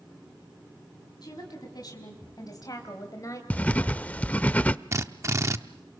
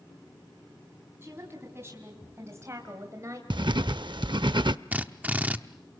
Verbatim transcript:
She looked at the fisherman and his tackle with the knife.